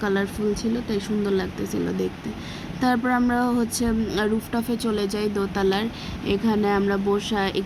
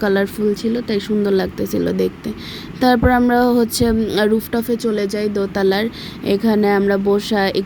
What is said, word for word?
Colourful ছিল, তাই সুন্দর লাগতেছিল দেখতে। তারপর আমরা হচ্ছে রুফটপে চলে যাই দোতলার, এখানে আমরা বসা